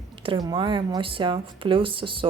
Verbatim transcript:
Тримаємося в плюс сорок.